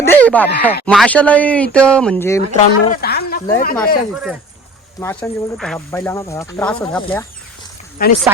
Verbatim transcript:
दे बाबा माशाला इथं म्हणजे मित्रांनो लयच माशा इथं माशांची बोलतो बैलांना त्रास होता आपल्या आणि